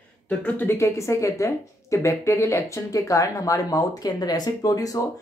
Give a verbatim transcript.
तो truth decay किसे कहते हैं कि बैक्टीरियल एक्शन के कारण हमारे माउथ के अंदर एसिड प्रोड्यूस हो